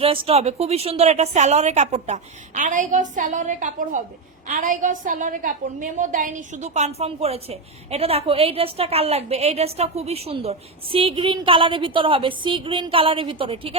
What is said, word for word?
ড্রেসটা হবে খুবই সুন্দর। এটা সালোয়ারের কাপড়টা আড়াই গজ সালোয়ারের কাপড় হবে, আড়াই গজ সালোয়ারের কাপড়। মেমো দেয়নি, শুধু কনফার্ম করেছে। এটা দেখো এই ড্রেসটা কার লাগবে, এই ড্রেসটা খুবই সুন্দর, সি গ্রিন কালারের ভিতরে হবে, সি গ্রিন কালারের ভিতরে, ঠিক আছে।